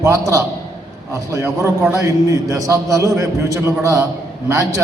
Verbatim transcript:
పాత్ర అసలు ఎవరు కూడా ఇన్ని దశాబ్దాలు రేపు ఫ్యూచర్లో కూడా మ్యాచ్